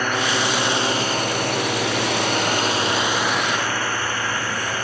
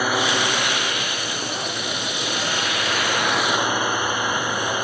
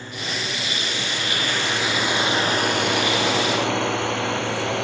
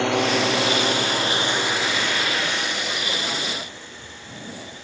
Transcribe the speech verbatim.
(no speech)